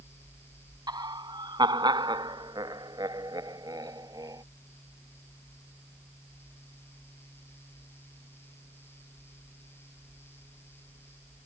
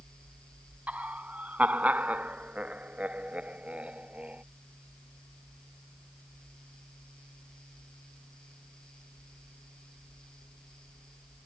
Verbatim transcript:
(no speech)